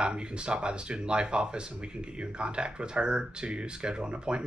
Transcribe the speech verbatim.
Um, you can stop by the Student Life office and we can get you in contact with her to schedule an appointment.